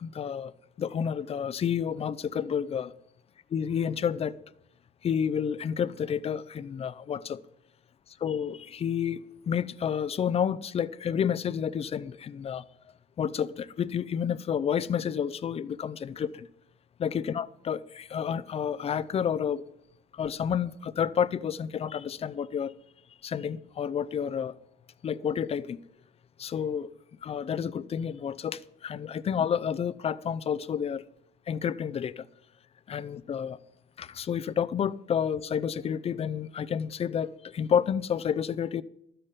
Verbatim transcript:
the the owner, the C E O, Mark Zuckerberg, uh, he, he ensured that he will encrypt the data in uh, WhatsApp. So he made uh, so now it's like every message that you send in uh, WhatsApp, that with you, even if a voice message also, it becomes encrypted. Like you cannot uh, a, a a hacker or a or someone, a third party person cannot understand what you are sending or what you're uh, like what you're typing. So uh, that is a good thing in WhatsApp, and I think all the other platforms also, they are encrypting the data. And uh, so if I talk about uh, cybersecurity, then I can say that importance of cybersecurity